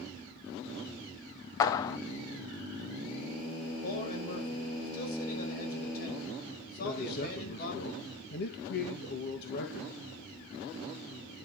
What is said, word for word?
Still sitting on the edge of the tent, saw the abandoned bottle, and it created a world's record.